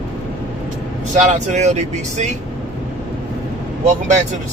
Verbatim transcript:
Shout out to the L D B C. Welcome back to the